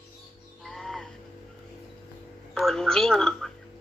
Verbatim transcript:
บนวิ่ง